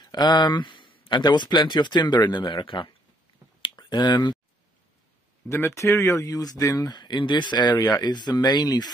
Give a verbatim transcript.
Um, and there was plenty of timber in America. Um, the material used in, in this area is mainly